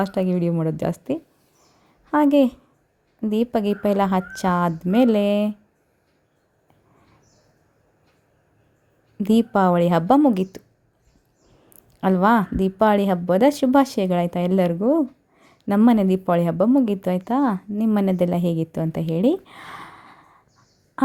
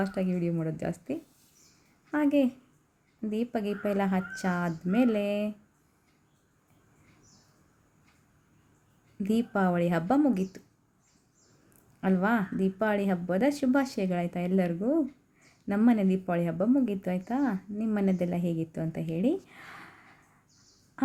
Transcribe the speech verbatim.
ಫಾಸ್ಟಾಗಿ ವಿಡಿಯೋ ಮಾಡೋದು ಜಾಸ್ತಿ. ಹಾಗೆ ದೀಪ ಗೀಪ ಎಲ್ಲ ಹಚ್ಚಾದಮೇಲೆ ದೀಪಾವಳಿ ಹಬ್ಬ ಮುಗೀತು ಅಲ್ವಾ. ದೀಪಾವಳಿ ಹಬ್ಬದ ಶುಭಾಶಯಗಳಾಯ್ತಾ ಎಲ್ಲರಿಗೂ. ನಮ್ಮನೆ ದೀಪಾವಳಿ ಹಬ್ಬ ಮುಗೀತು ಆಯಿತಾ. ನಿಮ್ಮ ಮನೆಯದೆಲ್ಲ ಹೇಗಿತ್ತು ಅಂತ ಹೇಳಿ.